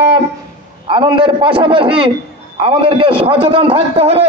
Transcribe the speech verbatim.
আনন্দের পাশাপাশি আমাদেরকে সচেতন থাকতে হবে।